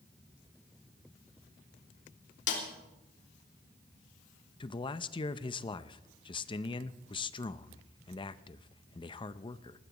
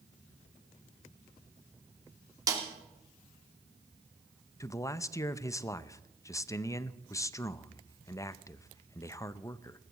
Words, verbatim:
To the last year of his life, Justinian was strong and active and a hard worker.